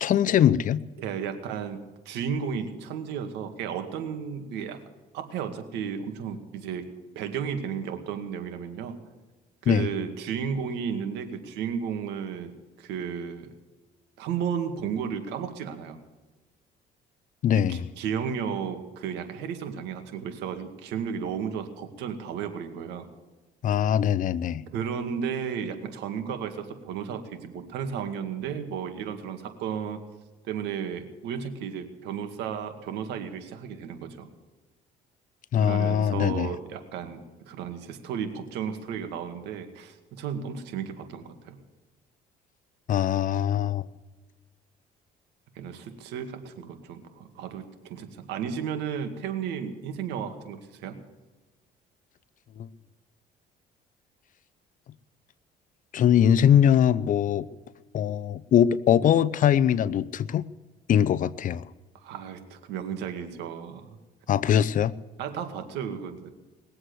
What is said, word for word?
천재물이요? 예, 약간 주인공이 천재여서 그냥 어떤 그 약- 앞에 어차피 엄청 이제 배경이 되는 게 어떤 내용이냐면요. 네. 그 주인공이 있는데 그 주인공을 그 한 번 본 거를 까먹진 않아요. 그 기, 네. 기억력 그 약간 해리성 장애 같은 거 있어가지고 기억력이 너무 좋아서 법전을 다 외워버린 거예요. 아, 네네네. 그런데 약간 전과가 있어서 변호사가 되지 못하는 상황이었는데 뭐 이런저런 사건 때문에 우연찮게 이제 변호사 변호사 일을 시작하게 되는 거죠. 아, 그러면서 네네. 약간 그런 이제 스토리 법정 스토리가 나오는데 저는 엄청 재밌게 봤던 것 같아요. 아, 이런 수츠 같은 거 좀 봐도 괜찮잖아. 아니시면은 태훈님 인생 영화 같은 거 있으세요? 저는 인생 영화 뭐, 어, 오- 어바웃 타임이나 노트북인 것 같아요. 아, 그 명작이죠. 아, 보셨어요? 아, 다 봤죠, 그거는.